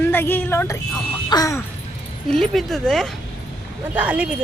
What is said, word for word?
ಅಂದಾಗಿ ಇಲ್ಲ ನೋಡ್ರಿ, ಇಲ್ಲಿ ಬಿದ್ದದೆ ಮತ್ತು ಅಲ್ಲಿ ಬಿದ್ದದೆ.